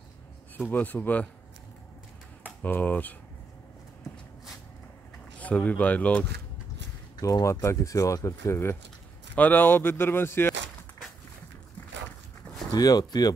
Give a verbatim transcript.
सुबह सुबह, और सभी भाई लोग गौ माता की सेवा करते हुए। अरे आओ बिंदर बंसी, ये होती है